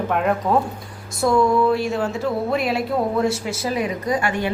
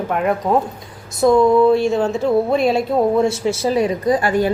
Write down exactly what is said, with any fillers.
பழக்கம். ஸோ இது வந்துட்டு ஒவ்வொரு இலைக்கும் ஒவ்வொரு ஸ்பெஷல் இருக்குது. அது என்ன